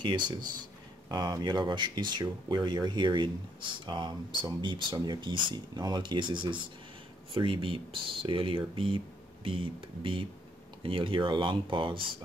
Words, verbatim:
cases um, you'll have an issue where you're hearing um, some beeps from your P C. Normal cases is three beeps, so you'll hear beep, beep, beep, and you'll hear a long pause.